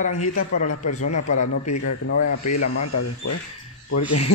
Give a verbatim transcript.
Naranjitas para las personas, para no, que no vayan a pedir la manta después, porque